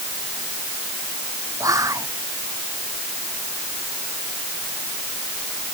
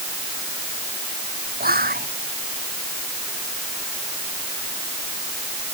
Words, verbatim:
Why?